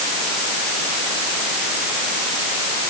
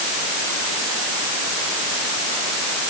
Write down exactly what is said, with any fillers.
(no speech)